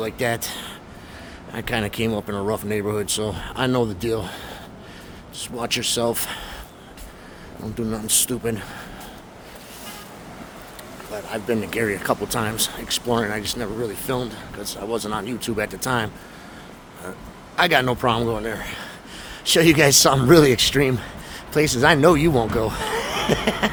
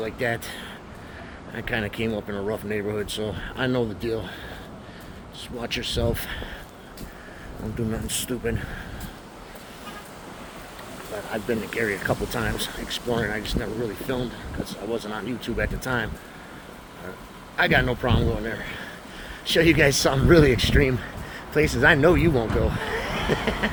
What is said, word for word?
like that. I kind of came up in a rough neighborhood, so I know the deal. Just watch yourself. Don't do nothing stupid. But I've been to Gary a couple times exploring. I just never really filmed because I wasn't on YouTube at the time. Uh, I got no problem going there. Show you guys some really extreme places I know you won't go.